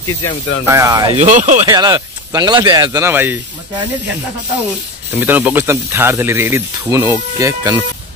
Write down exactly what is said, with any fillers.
किती मित्रांनो अयो याला चांगला द्यायचा ना भाई. तर मित्रांनो बघू थार झाली रेडी धुवून ओके कन्फर्म.